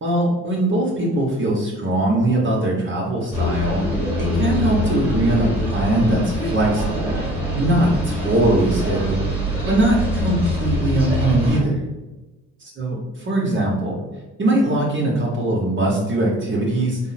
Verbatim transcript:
Well, when both people feel strongly about their travel style, it can help to agree on a plan that's flexible, not totally scheduled, but not completely on point either. So, for example, you might lock in a couple of must do activities